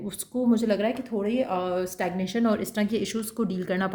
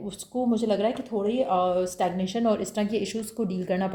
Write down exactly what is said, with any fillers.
उसको मुझे लग रहा है कि थोड़ी स्टैग्नेशन और इस तरह के इश्यूज़ को डील करना